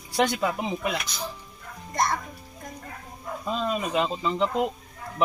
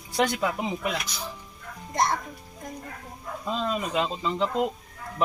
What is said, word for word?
Saan si papa mo pala? Nag-aakot ng gapo. Ah, nag-aakot ng gapo.